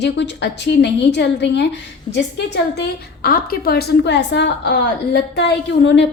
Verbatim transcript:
चीज़ें कुछ अच्छी नहीं चल रही हैं, जिसके चलते आपके पर्सन को ऐसा आ, लगता है कि उन्होंने